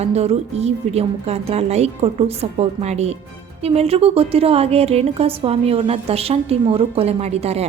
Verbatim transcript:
ಬಂದವರು ಈ ವಿಡಿಯೋ ಮುಖಾಂತರ ಲೈಕ್ ಕೊಟ್ಟು ಸಪೋರ್ಟ್ ಮಾಡಿ. ನಿಮ್ಮೆಲ್ರಿಗೂ ಗೊತ್ತಿರೋ ಹಾಗೆ ರೇಣುಕಾ ಸ್ವಾಮಿ ಅವ್ರನ್ನ ದರ್ಶನ್ ಟೀಮ್ ಅವರು ಕೊಲೆ ಮಾಡಿದ್ದಾರೆ.